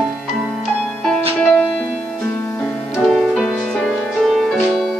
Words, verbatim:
(no speech)